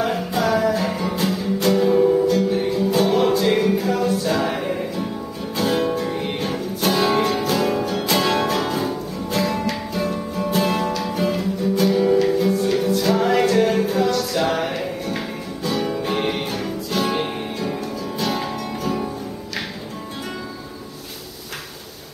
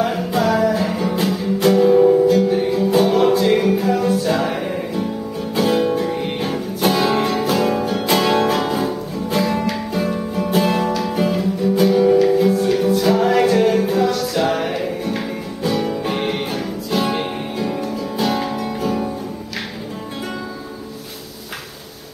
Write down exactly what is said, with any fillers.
(no speech)